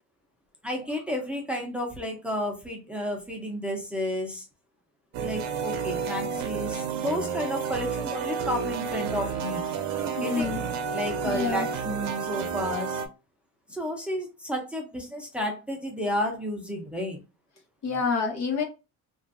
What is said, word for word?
I get every kind of like uh, feed, uh, feeding dresses, like okay, fancies. Those kind of collections only come in front of me. Getting like uh, Yeah. relaxing sofas. So see, such a business strategy they are using, right? Yeah, even